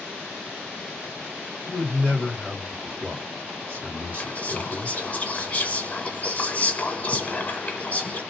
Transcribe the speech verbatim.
You would never have what? said Lucy. So just to make sure all the grace part is better.